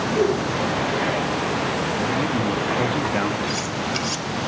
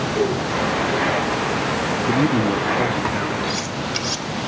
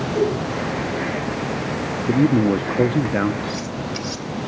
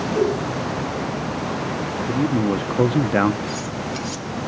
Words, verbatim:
Good evening, we're closing down.